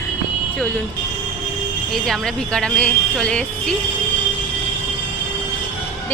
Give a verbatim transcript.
চলুন, এই যে আমরা ভিকারামে চলে এসেছি।